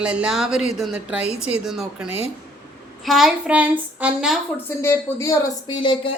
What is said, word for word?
എല്ലാവരും ഇതൊന്ന് ട്രൈ ചെയ്ത് നോക്കണേ. ഹായ് ഫ്രണ്ട്സ്, അന്ന ഫുഡ്സിൻ്റെ പുതിയ റെസിപ്പിയിലേക്ക്